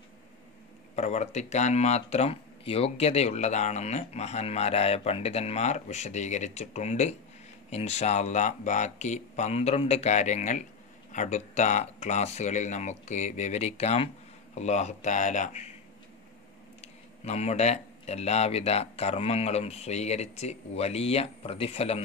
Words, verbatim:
പ്രവർത്തിക്കാൻ മാത്രം യോഗ്യതയുള്ളതാണെന്ന് മഹാന്മാരായ പണ്ഡിതന്മാർ വിശദീകരിച്ചിട്ടുണ്ട്. ഇൻഷാ അല്ലാഹ് ബാക്കി പന്ത്രണ്ട് കാര്യങ്ങൾ അടുത്ത ക്ലാസ്സുകളിൽ നമുക്ക് വിവരിക്കാം. അല്ലാഹു തആല നമ്മുടെ എല്ലാവിധ കർമ്മങ്ങളും സ്വീകരിച്ച് വലിയ പ്രതിഫലം